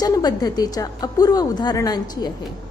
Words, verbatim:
वचनबद्धतेच्या अपूर्व उदाहरणांची आहे.